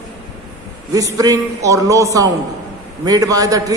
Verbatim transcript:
whispering or low sound made by the tree